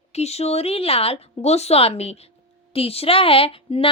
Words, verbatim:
किशोरी लाल गोस्वामी। तीसरा है